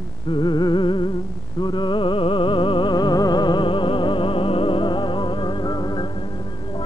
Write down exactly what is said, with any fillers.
Llorar